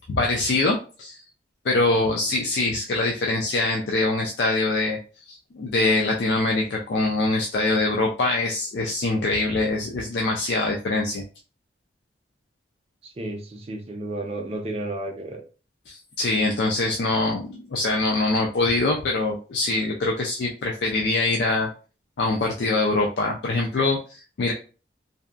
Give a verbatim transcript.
parecido, pero sí, sí, es que la diferencia entre un estadio de, de Latinoamérica con un estadio de Europa es, es increíble, es, es demasiada diferencia. Sí, sí, sí, sin duda, no, no tiene nada que ver. Sí, entonces no, o sea, no, no, no he podido, pero sí, yo creo que sí preferiría ir a, a un partido de Europa. Por ejemplo, mira.